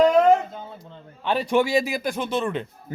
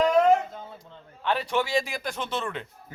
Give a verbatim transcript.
আরে ছবি এদিকে তো সুন্দর উঠে।